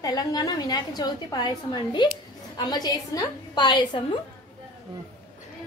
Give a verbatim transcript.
తెలంగాణ వినాయక చవితి పాయసం అండి, అమ్మ చేసిన పాయసము.